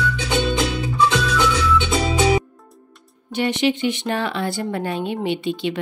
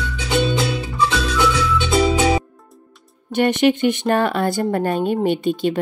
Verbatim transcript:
जय श्री कृष्णा। आज हम बनाएंगे मेथी के